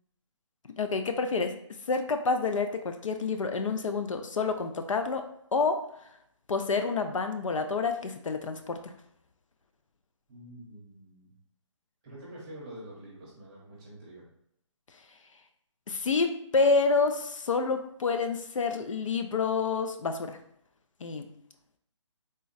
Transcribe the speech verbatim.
Ok, ¿qué prefieres? ¿Ser capaz de leerte cualquier libro en un segundo solo con tocarlo o poseer una van voladora que se teletransporta? Mm, Creo que prefiero lo de los libros, me da mucha intriga. Sí, pero solo pueden ser libros basura. Y